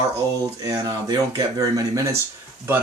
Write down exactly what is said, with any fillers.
are old and uh, they don't get very many minutes. But